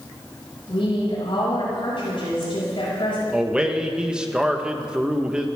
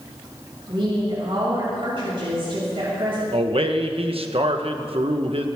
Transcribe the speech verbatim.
We need all of our cartridges just at present. Away he started through his